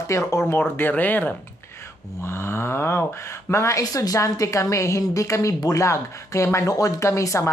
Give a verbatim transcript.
or morderer. Wow! Mga estudyante kami, hindi kami bulag, kaya manood kami sa